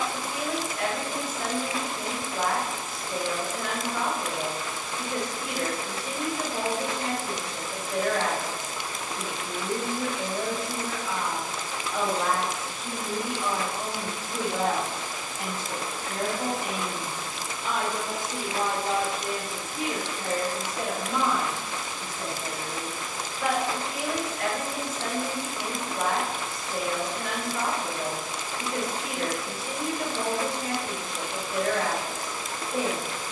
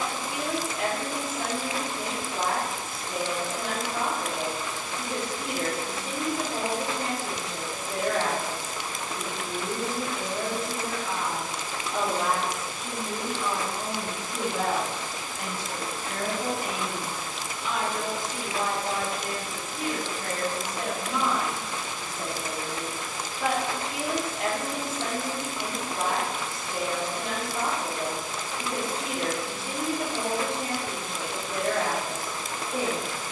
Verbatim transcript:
everything suddenly became flat, stale, and unprofitable because Peter continued to hold the championship of bitter apples. He blew the arrow to her eye. Alas, he knew the art only too well, and took terrible aim. I don't see why God should answer Peter's prayers instead of mine, he said bitterly. But for Felix, everything suddenly became flat, stale, and unprofitable because Peter continued to hold the championship of bitter apples. Then